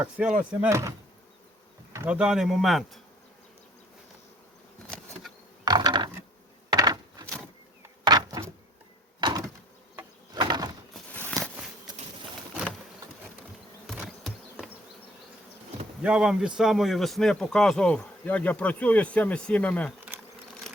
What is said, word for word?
Сила сімей на даний момент. Я вам від самої весни показував, як я працюю з цими сім'ями.